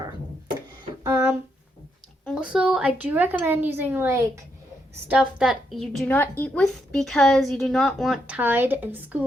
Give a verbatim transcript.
Um, also, I do recommend using like stuff that you do not eat with because you do not want Tide and Scooby